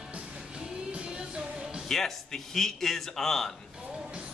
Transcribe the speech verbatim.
Yes, the heat is on.